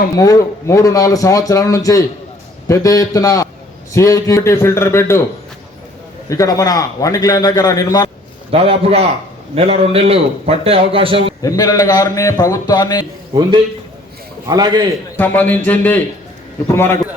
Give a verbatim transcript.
మూడు మూడు నాలుగు సంవత్సరాల నుంచి పెద్ద ఎత్తున సిఐటి ఫిల్టర్ బెడ్ ఇక్కడ మన వాణిజ్య లైన్ దగ్గర నిర్మాణం దాదాపుగా నెల రెండు నెలలు పట్టే అవకాశం ఎమ్మెల్యేల గారిని ప్రభుత్వాన్ని ఉంది. అలాగే సంబంధించింది ఇప్పుడు మనకు